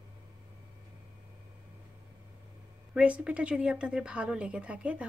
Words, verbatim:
রেসিপিটা যদি আপনাদের ভালো লেগে থাকে